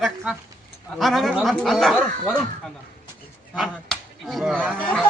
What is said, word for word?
Warung, warung, warung.